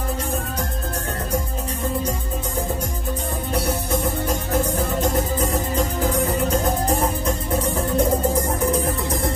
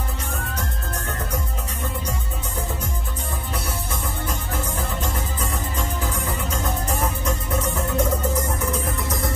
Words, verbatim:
(no speech)